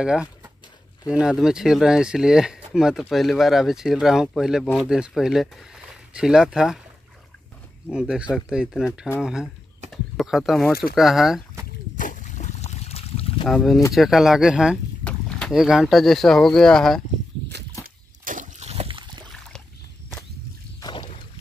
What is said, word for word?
तीन आदमी छील रहे हैं, इसलिए मैं तो पहली बार अभी छील रहा हूँ। पहले बहुत दिन से पहले छीला था। देख सकते हैं इतना ठाव है। तो ख़त्म हो चुका है। अब नीचे का लागे हैं, एक घंटा जैसा हो गया है।